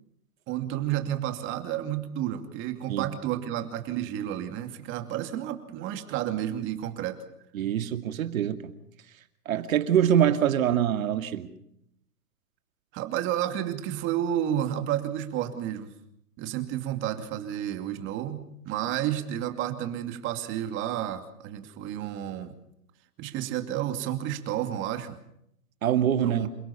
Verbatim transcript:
onde todo mundo já tinha passado, era muito dura, porque Sim. compactou aquela, aquele gelo ali, né? Ficava parecendo uma, uma estrada mesmo de concreto. Isso, com certeza, pô. Ah, o que é que tu gostou mais de fazer lá, na, lá no Chile? Rapaz, eu acredito que foi o, a prática do esporte mesmo. Eu sempre tive vontade de fazer o snow, mas teve a parte também dos passeios lá. A gente foi um. Eu esqueci até o São Cristóvão, eu acho. Ah, o morro, É um, né?